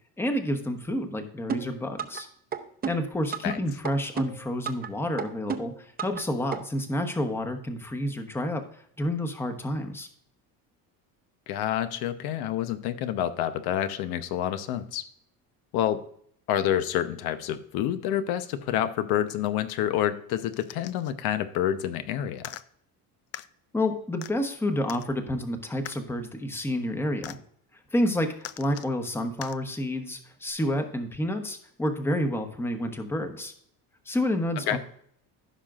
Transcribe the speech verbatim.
And it gives them food like berries or bugs. And of course, keeping Thanks. fresh, unfrozen water available helps a lot since natural water can freeze or dry up during those hard times. Gotcha. Okay. I wasn't thinking about that, but that actually makes a lot of sense. Well, are there certain types of food that are best to put out for birds in the winter, or does it depend on the kind of birds in the area? Well, the best food to offer depends on the types of birds that you see in your area. Things like black oil sunflower seeds, suet, and peanuts work very well for many winter birds. Suet and nuts Okay.